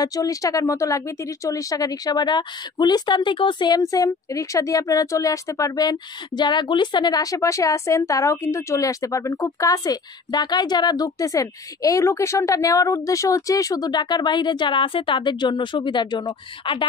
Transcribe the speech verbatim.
চল্লিশ টাকার মতো লাগবে, তিরিশ চল্লিশ টাকা রিক্সা ভাড়া। গুলিস্তান থেকেও সেম সেম রিক্সা দিয়ে আপনারা চলে আসতে পারবেন। যারা গুলিস্তানের আশেপাশে আছেন তারাও কিন্তু চলে আসতে পারবেন, খুব কাছে। ঢাকায় যারা ঢুকতেছেন এই লোকেশনটা নেওয়ার উদ্দেশ্য হচ্ছে শুধু ঢাকার বাইরে যারা আছে তাদের জন্য, সুবিধার জন্য। আর